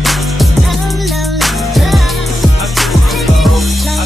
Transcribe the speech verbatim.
(no speech)